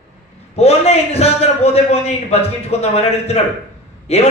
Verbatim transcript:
పోలే ఇన్ని సంవత్సరాలు పోతే పోనీ బతికించుకుందామని అడుగుతున్నాడు. ఏమని